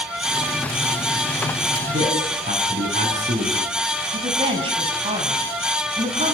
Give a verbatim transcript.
This has to be absolute. The bench was hard, and the